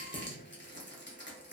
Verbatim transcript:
(no speech)